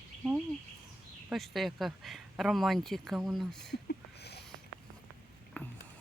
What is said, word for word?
О, бачите, яка романтика у нас.